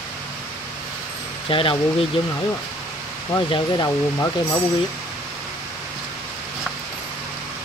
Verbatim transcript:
Sợ đầu bugi dung nổi quá. Có sợ cái đầu mở cây mở bugi.